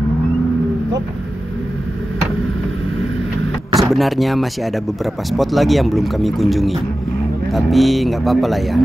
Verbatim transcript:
Stop. Sebenarnya masih ada beberapa spot lagi yang belum kami kunjungi, tapi nggak apa-apa lah ya.